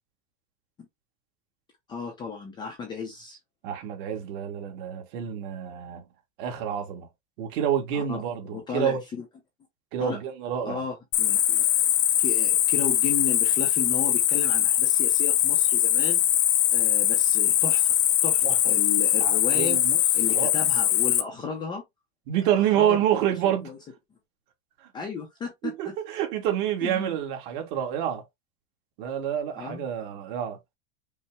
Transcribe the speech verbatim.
اه طبعا بتاع احمد عز. احمد عز، لا لا لا ده فيلم آه، اخر عظمه. وكيرة والجن اه برضو، كيرة وطالع و- فيه. كيرة طالع. والجن رائع. اه ك- كيرة والجن بخلاف ان هو بيتكلم عن احداث سياسيه في مصر زمان، آه بس تحفه. تحفه تحفه. ال- مع الروايه فيلم نص اللي رائع. كتبها واللي اخرجها. بيتر ميمي هو اخرجها المخرج بكواليتي برضه. كويسه. ايوه. بيتر ميمي بيعمل حاجات رائعة. لا لا لا اه حاجة رائعة.